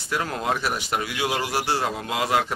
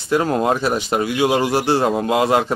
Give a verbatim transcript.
isterim ama arkadaşlar videolar uzadığı zaman bazı arkadaşlar